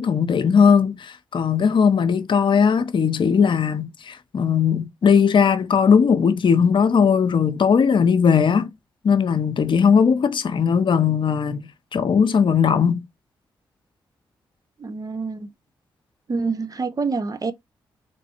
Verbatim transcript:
thuận tiện hơn. Còn cái hôm mà đi coi á thì chỉ là ờ, đi ra coi đúng một buổi chiều hôm đó thôi, rồi tối là đi về á, nên là tụi chị không có book khách sạn ở gần ờ, chỗ sân vận động. À, ừ, hay quá nhờ em.